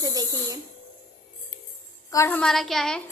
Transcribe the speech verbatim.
से देखेंगे। और हमारा क्या है,